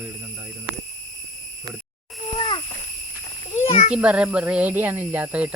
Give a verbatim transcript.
ഇടുന്നുണ്ടായിരുന്നത്. എനിക്ക് പേടിയാണ് ഇല്ലാത്ത കേട്ടോ.